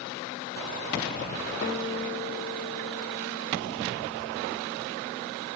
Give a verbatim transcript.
(no speech)